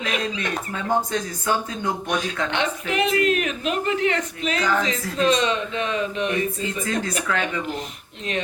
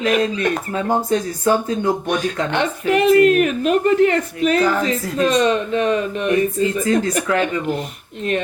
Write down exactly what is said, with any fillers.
explain it. My mom says it's something nobody can I'm explain. I'm telling you, nobody explains it. No, no, no. It's, it's, it's indescribable. Yeah.